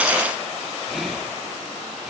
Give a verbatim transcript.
(no speech)